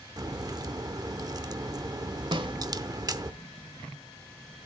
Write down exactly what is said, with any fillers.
(no speech)